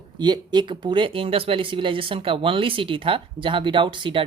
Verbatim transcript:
ये एक पूरे इंडस वैली सिविलाइजेशन का ओनली सिटी था जहाँ विदाउट सीडा